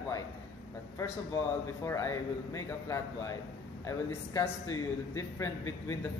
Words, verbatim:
white. But first of all, before I will make a flat white, I will discuss to you the difference between the